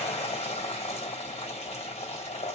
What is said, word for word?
(no speech)